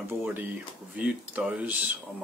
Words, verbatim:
I've already reviewed those on my